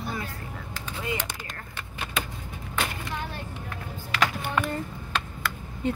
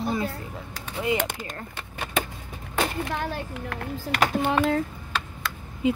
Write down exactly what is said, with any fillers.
Let me see that way up here. You buy like gnomes and put them on there?